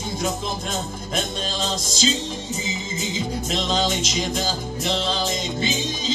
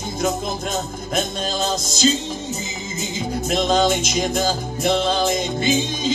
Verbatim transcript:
Pro contra é nela sim, nella lecita, nella alegria.